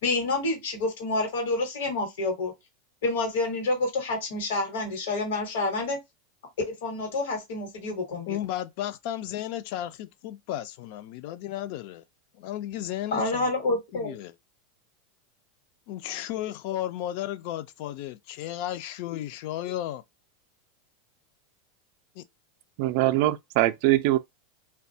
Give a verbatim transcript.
بهنام دید چی گفت تو معارفه، درسته یه مافیا بود، به مازیار نینجا گفت تو حتمی شهروندی، شایان برام شهرونده، عرفان ناتو هستی مفیدیو بکن بیرون. اون بدبختم ذهن چرخید خوب، بس اونم میرادی نداره، اونم دیگه ذهن چرخید. این شوی خوار مادر گادفادر چقدر شوی شایا. والله فکتایی که